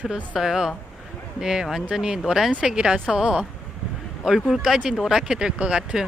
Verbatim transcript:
들었어요. 네, 완전히 노란색이라서 얼굴까지 노랗게 될 것 같은